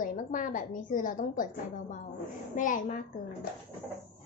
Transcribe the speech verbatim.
สวยมากๆแบบนี้คือเราต้องเปิดไฟเบาๆไม่แรงมากเกิน